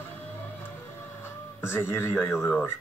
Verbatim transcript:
Zehir yayılıyor.